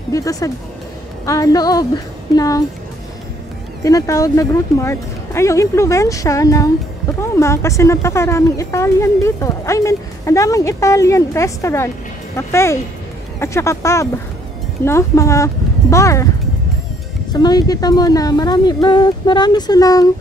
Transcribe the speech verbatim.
dito sa uh, loob ng tinatawag na Groot Mart ay yung impluwensya ng Roma, kasi napakaraming Italian dito. I mean, ang daming Italian restaurant, cafe, at saka pub, no? Mga bar. So makikita mo na marami, marami silang